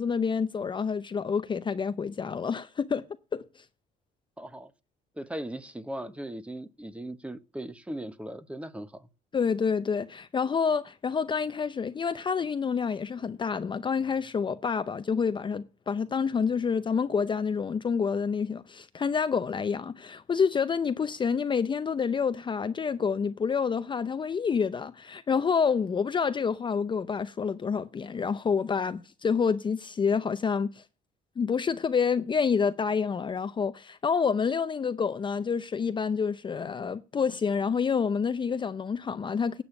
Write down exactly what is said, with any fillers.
从那边走，然后他就知道 OK，他该回家了。好好，对，他已经习惯了，就已经已经就被训练出来了，对，那很好。对对对，然后然后刚一开始，因为他的运动量也是很大的嘛，刚一开始我爸爸就会把他把他当成就是咱们国家那种中国的那种看家狗来养，我就觉得你不行，你每天都得遛它，这个狗你不遛的话，它会抑郁的。然后我不知道这个话我给我爸说了多少遍，然后我爸最后极其好像不是特别愿意的答应了，然后然后我们遛那个狗呢，就是一般就是呃步行，然后因为我们那是一个小农场嘛，它可以